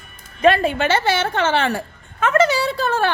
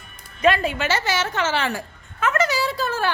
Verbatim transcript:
ഇതുണ്ട് ഇവിടെ വേറെ കളറാണ്, അവിടെ വേറെ കളറാ.